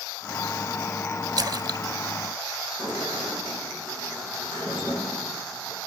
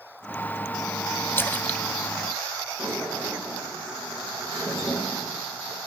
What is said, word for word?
(no speech)